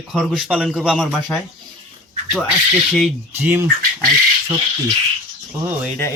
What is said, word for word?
খরগোশ পালন করবো আমার বাসায়। তো আজকে সেই ড্রিম সত্যি। ও এটা